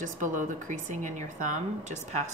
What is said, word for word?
just below the creasing in your thumb, just past